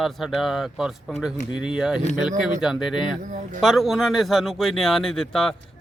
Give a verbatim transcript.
ਸਾਡਾ ਕੋਰਸਪੋਂਡੈਂਸ ਹੁੰਦੀ ਰਹੀ ਆ, ਅਸੀਂ ਮਿਲ ਕੇ ਵੀ ਜਾਂਦੇ ਰਹੇ ਆ, ਪਰ ਉਹਨਾਂ ਨੇ ਸਾਨੂੰ ਕੋਈ ਨਿਆਂ ਨਹੀਂ ਦਿੱਤਾ।